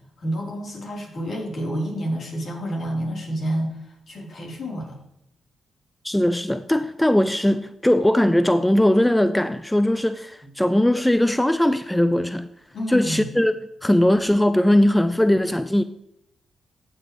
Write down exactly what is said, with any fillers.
很多公司它是不愿意给我一年的时间或者两年的时间去培训我的。是的，是的，但但我其实就我感觉找工作我最大的感受就是找工作是一个双向匹配的过程。就其嗯实很多时候，比如说你很奋力的想进。